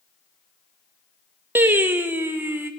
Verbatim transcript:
(no speech)